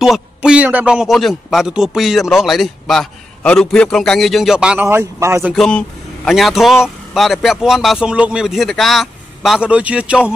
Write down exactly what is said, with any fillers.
tua pi em đem đong một con chừng bà từ tua pi em đong lại đi bà ở đủ phiệp trong càng nghe dương cho bạn nó thôi bà sừng khum ở nhà thô bà để pẹp pon bà xong luôn mình thiên được ca bà có đôi chia cho